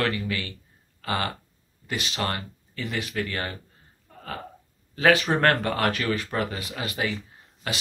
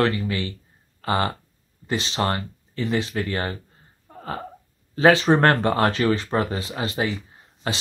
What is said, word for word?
joining me uh, this time in this video. Uh, let's remember our Jewish brothers as they